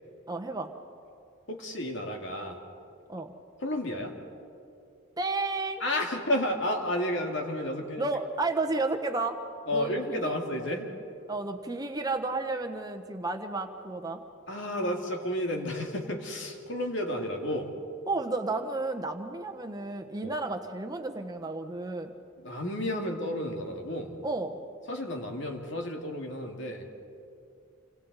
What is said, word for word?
어, 해봐. 혹시 이 나라가 어. 콜롬비아야? 땡! 아! 아, 아니, 나 그러면 여섯 개. 너, 아니, 너 지금 여섯 개다. 어, 일곱 개 남았어, 이제. 어, 너 비기기라도 하려면은 지금 마지막 그거다. 아, 나 진짜 고민이 된다. 콜롬비아도 아니라고? 어, 나, 나는 남미 하면은 이 나라가 제일 먼저 생각나거든. 남미 하면 떠오르는 나라라고? 어. 사실 난 남미 하면 브라질이 떠오르긴 하는데,